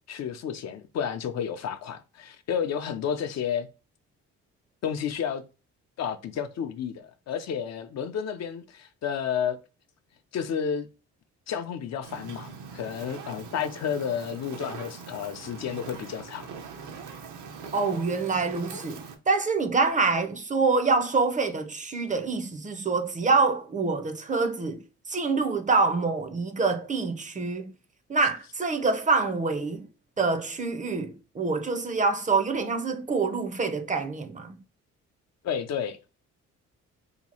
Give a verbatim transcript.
去付钱，不然就会有罚款。有有很多这些东西需要啊、呃、比较注意的，而且伦敦那边的，就是交通比较繁忙，可能呃塞车的路段和呃时间都会比较长。哦，原来如此。但是你刚才说要收费的区的意思是说，只要我的车子进入到某一个地区，那这一个范围的区域，我就是要收，有点像是过路费的概念吗？对对。